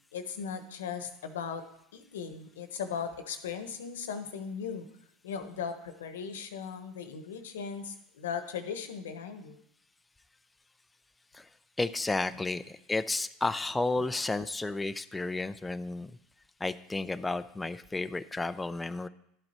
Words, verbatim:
It's not just about eating, it's about experiencing something new. You know, the preparation, the ingredients, the tradition behind it. Exactly. It's a whole sensory experience when I think about my favorite travel memory.